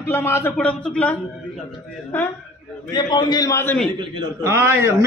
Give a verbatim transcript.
चुकला माझं कुठं चुकलं ते पाहून घेईल माझं मी.